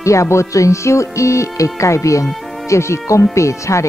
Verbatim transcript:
也无遵守伊的诫命，就是讲白贼的